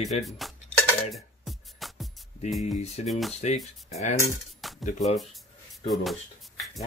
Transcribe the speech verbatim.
We did add the cinnamon sticks and the cloves to roast.